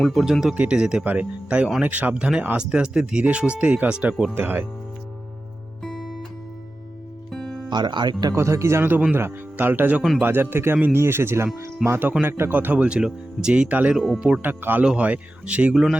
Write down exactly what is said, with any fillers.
মূল পর্যন্ত কেটে যেতে পারে, তাই অনেক সাবধানে আস্তে আস্তে ধীরে সুস্থে এই কাজটা করতে হয়। আর আরেকটা কথা কি জানো তো বন্ধুরা, তালটা যখন বাজার থেকে আমি নিয়ে এসেছিলাম, মা তখন একটা কথা বলছিল, যেই তালের ওপরটা কালো হয় সেইগুলো না